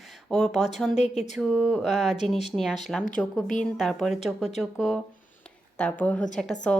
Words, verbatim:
ওর পছন্দের কিছু জিনিস নিয়ে আসলাম, চোকোবিন, তারপরে চোকো চোকো, তারপর হচ্ছে একটা সস